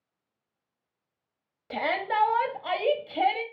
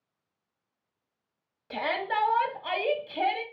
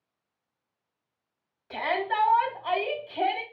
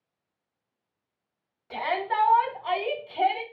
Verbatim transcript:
ten dollars? Are you kidding?